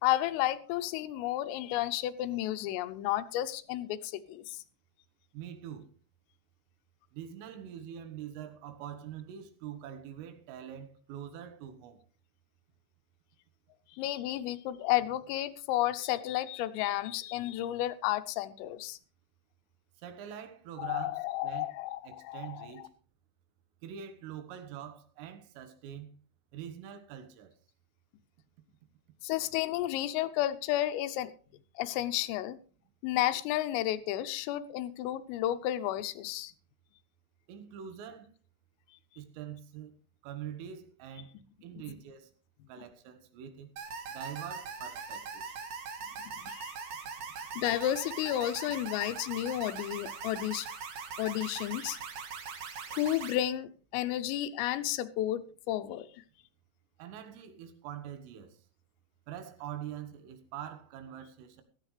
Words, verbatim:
I would like to see more internship in museum, not just in big cities. Me too. Regional museums deserve opportunities to cultivate talent closer to home. Maybe we could advocate for satellite programs in rural art centers. Satellite programs can extend reach, create local jobs, and sustain regional cultures. Sustaining regional culture is an essential. National narratives should include local voices. Inclusion strengthens communities and enriches collections with diverse perspectives. Diversity also invites new audi- audi- auditions who bring energy and support forward. Energy is contagious. Press audience spark conversation